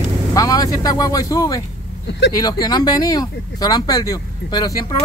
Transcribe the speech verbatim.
Vamos a ver si esta guagua hoy sube. Y los que no han venido se lo han perdido. Pero siempre